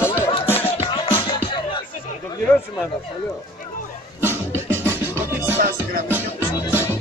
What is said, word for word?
Το πληρώσουμε, αλλά καλό.